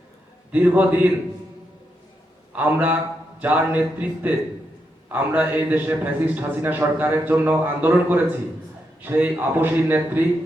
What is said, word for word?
দীর্ঘদিন আমরা যার নেতৃত্বে আমরা এই দেশে ফ্যাসিস্ট হাসিনা সরকারের জন্য আন্দোলন করেছি, সেই আপসীর নেত্রী